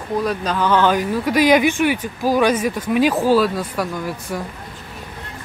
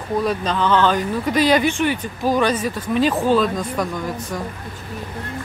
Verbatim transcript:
Холодно. Ай, ну когда я вижу этих полураздетых, мне холодно становится.